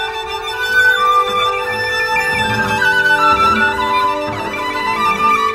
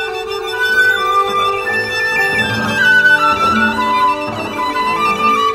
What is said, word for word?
(no speech)